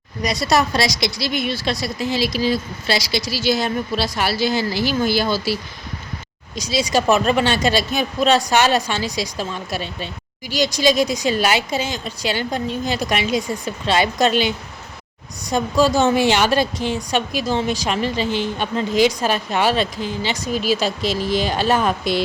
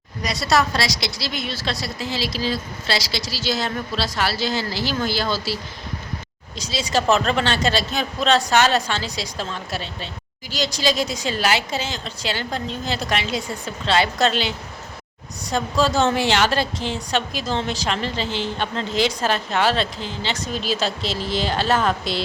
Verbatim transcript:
वैसे तो आप फ्रेश कचरी भी यूज़ कर सकते हैं, लेकिन फ्रेश कचरी जो है हमें पूरा साल जो है नहीं मुहैया होती, इसलिए इसका पाउडर बनाकर रखें और पूरा साल आसानी से इस्तेमाल करें। वीडियो अच्छी लगे तो इसे लाइक करें और चैनल पर न्यू है तो काइंडली इसे सब्सक्राइब कर लें। सबको दुआ में याद रखें, सबकी दुआ में शामिल रहें, अपना ढेर सारा ख्याल रखें। नेक्स्ट वीडियो तक के लिए अल्लाह हाफ़िज़।